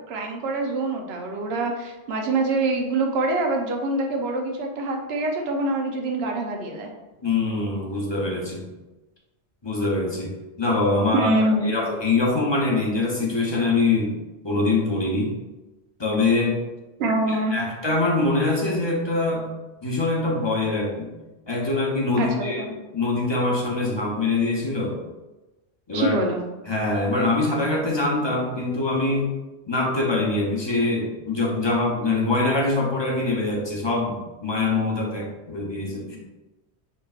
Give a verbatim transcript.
Crime করার zone ওটা, আর ওরা মাঝে মাঝে এইগুলো করে, আবার যখন দেখে বড় কিছু একটা হাত পেয়ে গেছে তখন আমার কিছুদিন গা ঢাকা দিয়ে দেয়। হুম বুঝতে পেরেছি বুঝতে পেরেছি না বাবা, আমার হুম এরকম এইরকম মানে ডেঞ্জারাস সিচুয়েশনে আমি কোনোদিন পড়িনি। তবে হ্যাঁ, একটা আমার মনে আছে যে একটা ভীষণ একটা ভয়ের আর কি, একজন আর কি আচ্ছা নদীতে আচ্ছা, নদীতে আমার সামনে ঝাঁপ মেরে দিয়েছিল। কি এবার বলো? হ্যাঁ, এবার আমি সাঁতার কাটতে জানতাম কিন্তু আমি নামতে পারিনি আর কি। সে জ- জামা মানে গয়নাঘাটে সব পরে আর কি নেমে যাচ্ছে, সব মায়া মমতা ত্যাগ করে দিয়েছে।